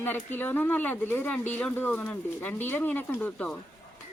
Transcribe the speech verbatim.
ഒന്നര കിലോ എന്നല്ല, ഇതില് രണ്ട് കിലോ ഉണ്ട് തോന്നുന്നുണ്ട്. രണ്ട് കിലോ മീനൊക്കെ ഉണ്ട് കേട്ടോ.